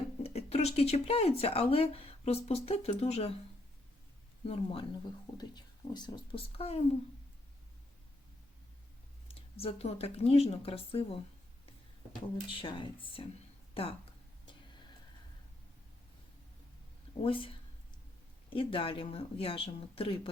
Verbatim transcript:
трошки чіпляються, але розпустити дуже нормально виходить. Ось розпускаємо. Зато так ніжно, красиво виходить. Так. Ось і далі ми в'яжемо три